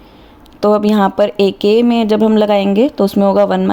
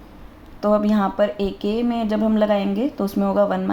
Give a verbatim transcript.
तो अब यहाँ पर ए के में जब हम लगाएंगे तो उसमें होगा वन